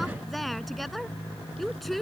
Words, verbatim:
Up there together, you two.